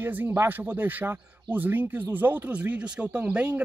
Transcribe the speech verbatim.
Embaixo eu vou deixar os links dos outros vídeos que eu também